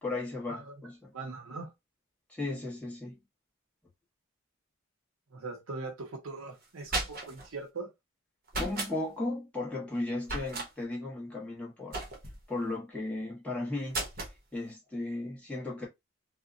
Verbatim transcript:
por ahí se va. O sea, bueno, ¿no? Sí, sí, sí, sí. O sea, todavía tu futuro es un poco incierto. Un poco, porque pues ya estoy, te digo, me encamino por, por lo que para mí, este, siento que